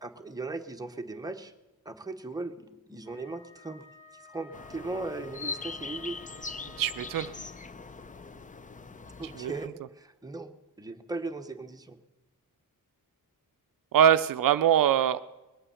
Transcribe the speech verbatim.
Après, il y en a qui ont fait des matchs, après, tu vois, ils ont les mains qui tremblent, qui tremblent tellement euh, le niveau de stress est élevé. Tu m'étonnes. Tu m'étonnes, toi. Non, j'aime pas jouer dans ces conditions. Ouais, c'est vraiment, heu